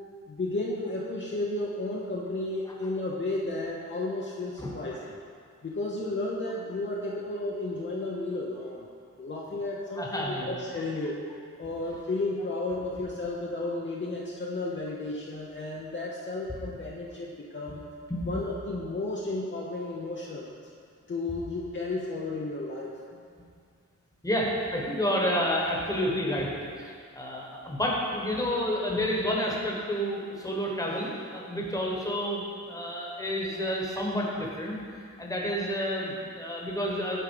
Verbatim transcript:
begin to appreciate your own company in a way that almost feels surprising. Because you learn that you are capable of enjoying a meal alone, laughing at something without Yes. sharing it, or feeling proud of yourself without needing external validation, and that self companionship become one of the most empowering emotions to you carry forward in your life. Yeah, I think you're uh, absolutely right. Uh, but you know, uh, there is one aspect to solo travel uh, which also uh, is uh, somewhat different, and that is uh, uh, because uh,